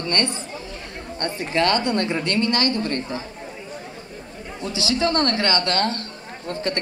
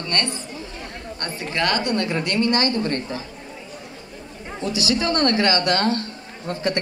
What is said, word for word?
днес, а сега да наградим и най-добрите. Утешителна награда в категорията